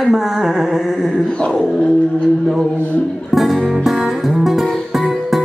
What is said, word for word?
Mine. Oh no.